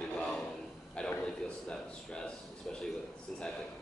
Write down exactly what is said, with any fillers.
well, and I don't really feel that stress, especially with since I have like